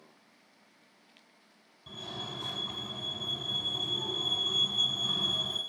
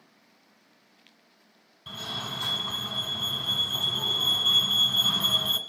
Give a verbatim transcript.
(no speech)